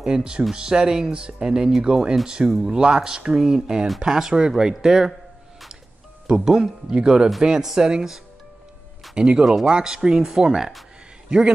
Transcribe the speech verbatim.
into settings, and then you go into lock screen and password right there. Boom, boom. You go to advanced settings and you go to lock screen format. You're going